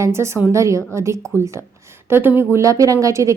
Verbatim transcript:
त्यांचं सौंदर्य अधिक खुलतं. तर तुम्ही गुलाबी रंगाची